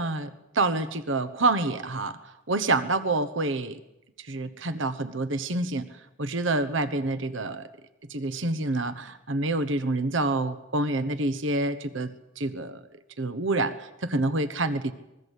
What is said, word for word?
呃，到了这个旷野哈，我想到过会就是看到很多的星星。我知道外边的这个这个星星呢，呃，没有这种人造光源的这些这个这个这个污染，它可能会看得比